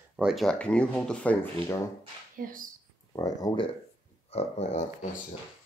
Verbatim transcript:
Right, Jack, can you hold the phone for me, darling? Yes. Right, hold it up like that. That's it.